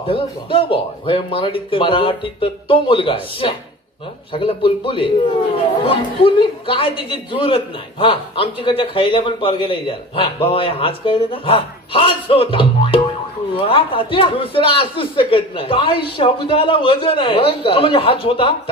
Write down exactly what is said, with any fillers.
The boy मराठीत मराठीत तो मुलगा आहे सगळ्या बुलबुली बुलबुली काय त्याची जोरत नाही. हा आमच्याकडच्या खायला पण परगेला विचार बाबा हाच काय रे ना हाच होता दुसरा असूच शकत नाही. काय शब्दाला वजन आहे म्हणजे हाच होता.